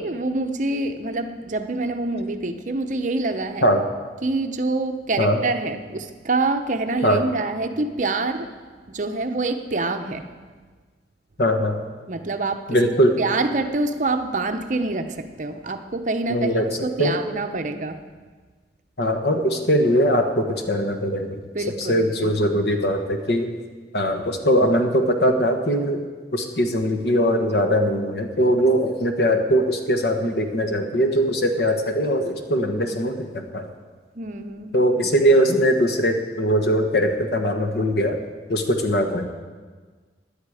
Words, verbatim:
वो मुझे मतलब जब भी मैंने वो मूवी देखी है मुझे यही लगा है हाँ कि जो कैरेक्टर हाँ है उसका कहना यही हाँ रहा है कि प्यार जो है वो एक त्याग है। हाँ हाँ मतलब आप किसी को बिल्कुल। प्यार करते हो उसको आप बांध के नहीं रख सकते हो, आपको कहीं ना नहीं कहीं रख उसको सकते। त्यागना पड़ेगा। हाँ, और उसके लिए आपको कुछ करना पड़ेगा। सबसे बिल्कुल। जो जरूरी बात है कि हाँ, उसको अमन को पता था कि उसकी जिंदगी और ज्यादा नहीं है, तो वो अपने प्यार को उसके साथ में देखना चाहती है जो उसे प्यार करे और उसको लंबे समय तक कर पाए। हम्म। तो इसीलिए उसने दूसरे वो जो कैरेक्टर का नाम मैं भूल गया उसको चुना था।